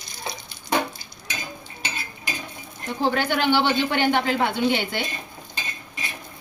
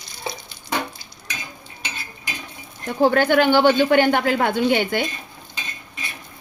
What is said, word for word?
तर खोबऱ्याचा रंग बदलूपर्यंत आपल्याला भाजून घ्यायचं आहे.